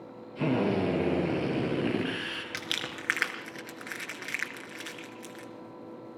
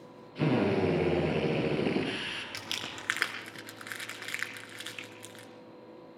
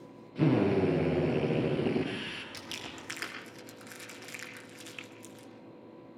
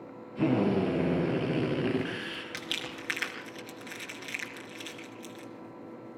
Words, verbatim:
(no speech)